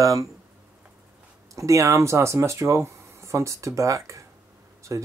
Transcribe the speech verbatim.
Um, the arms are symmetrical, front to back.